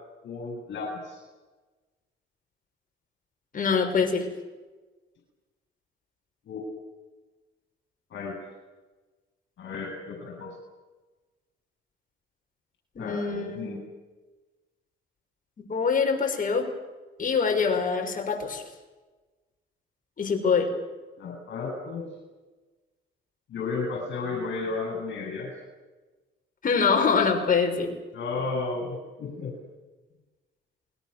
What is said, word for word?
un lápiz. No, no puede ser. Uh, rayos. A ver, ¿qué otra cosa? Ah, Mm, mm, voy a ir a un paseo y voy a llevar zapatos. Y si puedo ir. zapatos. Yo voy al paseo y voy a llevar medias. No, no puede ser. No.